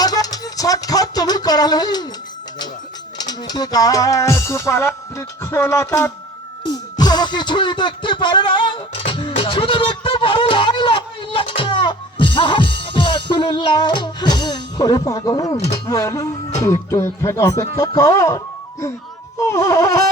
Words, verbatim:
সাক্ষাৎ তুমি করালে মৃতে গাছপালা বৃক্ষলতা কোনো কিছুই দেখতে পারে না, শুধু দেখতে পারে লা ইলাহা ইল্লাল্লাহ মুহাম্মাদুর রাসূলুল্লাহ। ওরে পাগল, একটু এখানে অপেক্ষা কর।